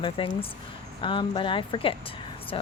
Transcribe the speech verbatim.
other things, um, but I forget. So